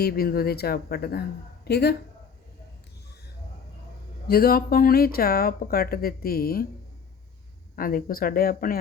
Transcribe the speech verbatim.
ਇਹ ਬਿੰਦੂ ਦੇ ਚਾਪ ਕੱਟ ਦਾਂਗੇ। ਠੀਕ ਆ, ਜਦੋਂ ਆਪਾਂ ਹੁਣ ਇਹ ਚਾਪ ਕੱਟ ਦਿੱਤੀ, ਆ ਦੇਖੋ ਸਾਡੇ ਆਪਣੇ